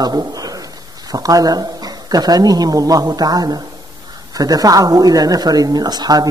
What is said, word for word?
فقال كفانيهم الله تعالى، فدفعه إلى نفر من أصحابه